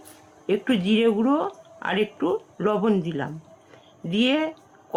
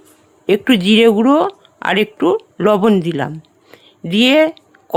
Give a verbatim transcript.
একটু জিরে গুঁড়ো আর একটু লবণ দিলাম, দিয়ে